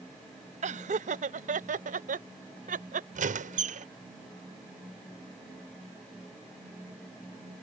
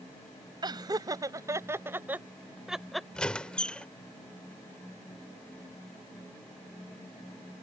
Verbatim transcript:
(no speech)